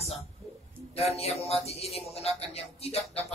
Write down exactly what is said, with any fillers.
dan yang mati ini mengenakan yang tidak dapat